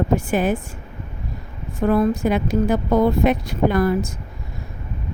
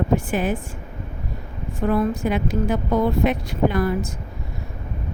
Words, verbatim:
process from selecting the perfect plants